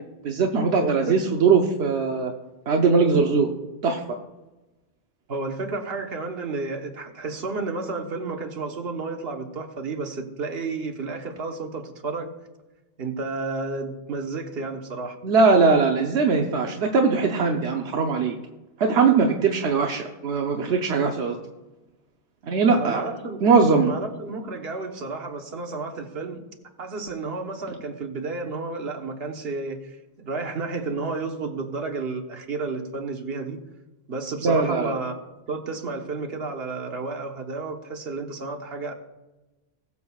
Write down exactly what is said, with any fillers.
بالذات محمود عبد العزيز في دوره في في عبد الملك زرزور تحفه. هو الفكره في حاجه كمان ان تحسهم ان مثلا الفيلم ما كانش مقصود ان هو يطلع بالتحفه دي، بس تلاقي في الاخر خالص وانت بتتفرج انت اتمزجت يعني بصراحه. لا لا لا لا، ازاي ما ينفعش؟ ده كتاب وحيد حامد يا عم، حرام عليك. وحيد حامد ما بيكتبش حاجه وحشه، ما ما بيخرجش حاجه وحشه قصدي. يعني انا ما لا، اعرفش ما معظم. اعرفش المخرج قوي بصراحه، بس انا سمعت الفيلم حاسس ان هو مثلا كان في البدايه ان هو لا ما كانش رايح ناحيه ان هو يظبط بالدرجه الاخيره اللي تفنش بيها دي. بس لا بصراحه لا لا، ما تقعد تسمع الفيلم كده على رواقه وهداوه، وبتحس ان انت سمعت حاجه